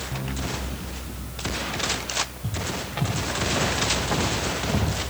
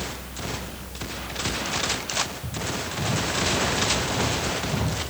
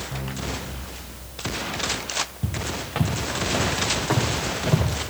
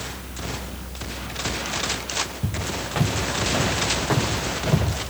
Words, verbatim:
(no speech)